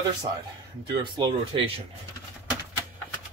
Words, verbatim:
Other side and do a slow rotation.